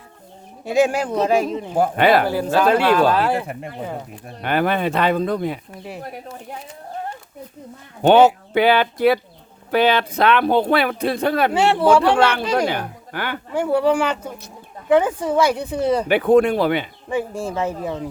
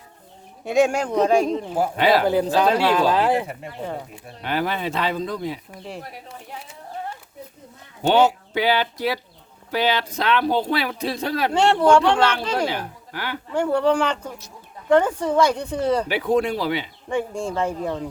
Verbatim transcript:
นี่ได้แม่บัวได้อยู่นี่ไปเรียนสาวรีบว่าหายมาให้ทายเบิ่งดูแม่หกแปดเจ็ดแปดสามหกแม่มันถึงทั้งกันแม่บัวบ่มักตัวเนี่ยฮะแม่บัวบ่มักก็ได้ซื้อไว้ซื่อได้คู่นึงบ่แม่ได้นี่ใบเดียวนี่